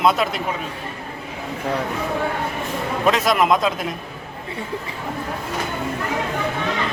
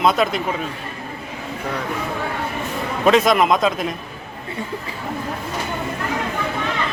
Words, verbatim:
ಮಾತಾಡ್ತೀನಿ ಕೊಡ್ರಿ ಕೊಡಿ ಸರ್, ನಾನು ಮಾತಾಡ್ತೀನಿ.